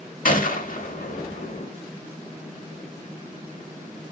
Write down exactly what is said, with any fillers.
(no speech)